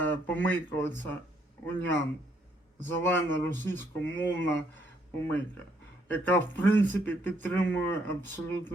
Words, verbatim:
помийка оця Унян, зелена російськомовна помийка, яка в принципі підтримує абсолютно